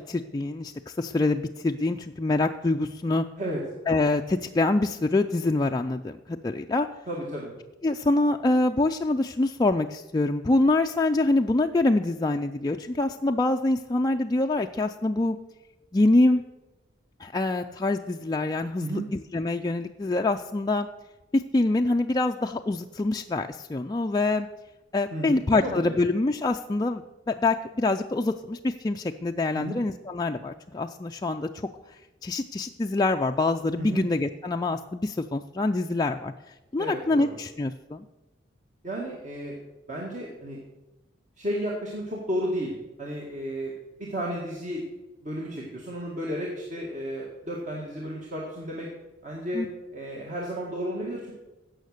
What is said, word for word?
Bitirdiğin, işte, kısa sürede bitirdiğin çünkü merak duygusunu, Evet. eee, tetikleyen bir sürü dizin var anladığım kadarıyla. Tabii, tabii. Peki, sana, eee, bu aşamada şunu sormak istiyorum. Bunlar sence, hani, buna göre mi dizayn ediliyor? Çünkü aslında bazı insanlar da diyorlar ki aslında bu yeni, eee, tarz diziler, yani, Hı hızlı hı. izlemeye yönelik diziler aslında bir filmin, hani, biraz daha uzatılmış versiyonu ve, Hı eee, belli hı. parçalara Olabilir. bölünmüş aslında be belki birazcık da uzatılmış bir film şeklinde Hı hı. değerlendiren insanlar da var. Çünkü aslında şu anda çok çeşit çeşit diziler var. Bazıları Hı bir hı. günde geçen ama aslında bir sezon süren diziler var. Bunlar Evet, hakkında ne doğru. düşünüyorsun? Yani, eee, bence, hani, şey yaklaşımı çok doğru değil. Hani, eee, bir tane dizi bölümü çekiyorsun, onu bölerek, işte, eee, dört tane dizi bölümü çıkartıyorsun demek Hı. bence, eee, her zaman doğru olmayabilir. Çün